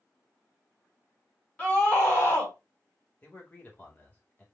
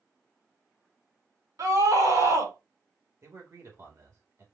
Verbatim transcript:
Oh! They were agreed upon this.